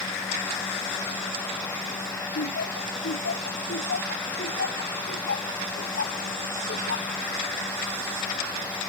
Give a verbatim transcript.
(no speech)